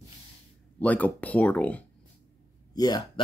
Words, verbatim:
like a portal. Yeah,